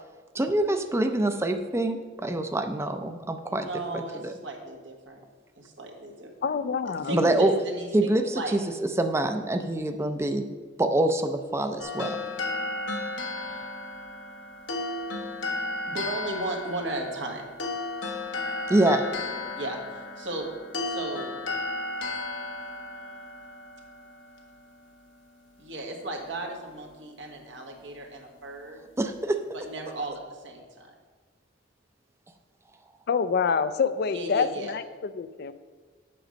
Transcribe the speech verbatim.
Don't you guys believe in the same thing? But he was like, no, I'm quite no, different to them. It's slightly different. It's slightly different. Oh, yeah. But they all, he believes that Jesus is a man and a human being, but also the Father as well. But only one, one at a time. Yeah. Yeah. So, so, yeah, it's like God is a monkey and an alligator and a bird, but never all at the same time. Oh, wow. So, wait, yeah, that's yeah, yeah. Matt's position.